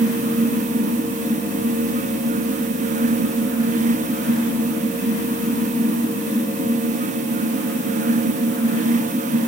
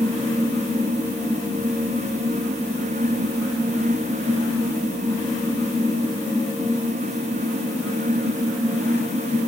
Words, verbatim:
(no speech)